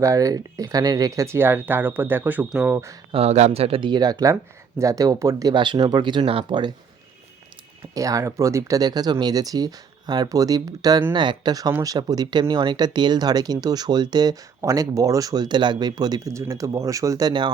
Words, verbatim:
এবার এখানে রেখেছি আর তার উপর দেখো শুকনো গামছাটা দিয়ে রাখলাম যাতে ওপর দিয়ে বাসনের ওপর কিছু না পড়ে। আর প্রদীপটা দেখেছো মেজেছি, আর প্রদীপটার না একটা সমস্যা, প্রদীপটা এমনি অনেকটা তেল ধরে কিন্তু সলতে অনেক বড় সলতে লাগবে এই প্রদীপের জন্য, তো বড় সলতে নেওয়া